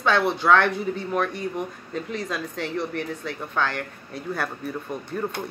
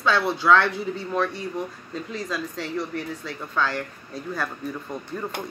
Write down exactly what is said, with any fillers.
Somebody will drive you to be more evil, then please understand you'll be in this lake of fire, and you have a beautiful, beautiful